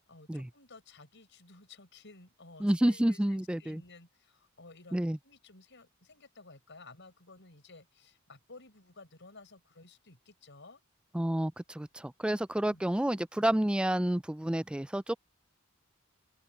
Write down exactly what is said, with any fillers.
어 네. 쪼끔 더 자기 주도적인 어 선택을 낼 수 네네. 있는 어 이런 네. 힘이 좀 새 생겼다고 할까요? 아마 그거는 이제 맞벌이 부부가 늘어나서 그럴 수도 있겠죠. 어 그쵸, 그쵸. 그래서 그럴 음. 경우 이제 불합리한 부분에 대해서 좀